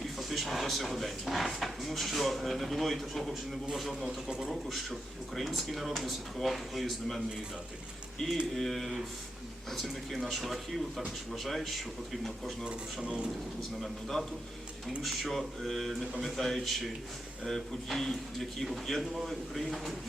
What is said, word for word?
і фактично до сьогодення. Тому що не було, і такого, не було жодного такого року, щоб український народ не святкував такої знаменної дати. І е, працівники нашого архіву також вважають, що потрібно кожного року вшановувати таку знаменну дату, тому що, е, не пам'ятаючи е, подій, які об'єднували Україну,